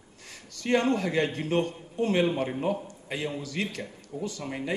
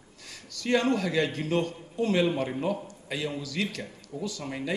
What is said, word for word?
si aan u hagaajino u meel marino ayaan wasiirka ugu sameynay